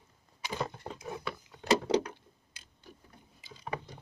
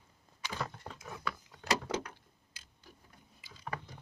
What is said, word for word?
(no speech)